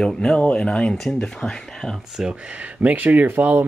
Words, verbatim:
don't know, and I intend to find out. So make sure you're following